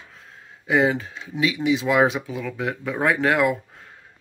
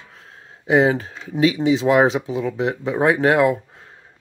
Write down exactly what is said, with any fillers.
and neaten these wires up a little bit. But right now,